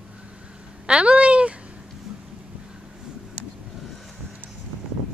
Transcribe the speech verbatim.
Emily?